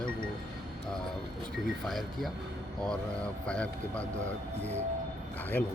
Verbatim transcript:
वो उस पर भी फायर किया और फायर के बाद ये घायल हो